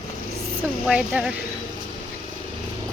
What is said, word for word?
weather